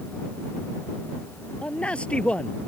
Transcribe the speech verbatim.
A nasty one.